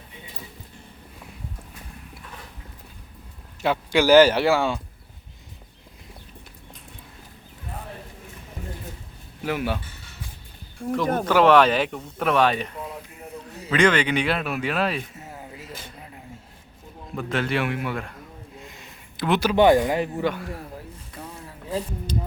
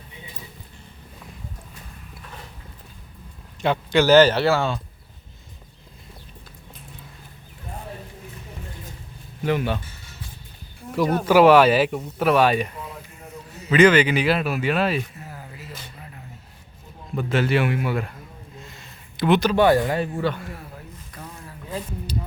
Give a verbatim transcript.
ਚੱਕ ਲੈ ਜਾ ਕਰਾਂ ਲਿਆਉਂਦਾ ਕਬੂਤਰਵਾਜ ਹੈ ਕਬੂਤਰਵਾਜ ਵੀਡੀਓ ਵੇਖ ਨਹੀਂ ਘਾਟ ਹੁੰਦੀ ਹੈ ਨਾ ਇਹ ਬੱਦਲ ਜਿਹੇ ਉਵੇਂ ਮਗਰ ਕਬੂਤਰਵਾਜ ਹੈ ਨਾ ਇਹ ਪੂਰਾ